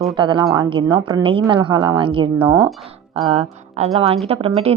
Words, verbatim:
Fruit அதெல்லாம் வாங்கியிருந்தோம். அப்புறம் நெய் மிளகாலாம் வாங்கியிருந்தோம். அதெல்லாம் வாங்கிட்டு அப்புறமேட்டு